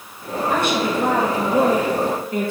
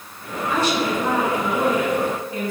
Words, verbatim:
I should be glad I can work.